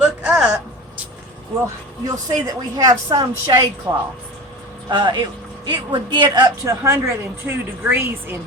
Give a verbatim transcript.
look up, well, you'll see that we have some shade cloth. Uh, it, it would get up to one hundred two degrees in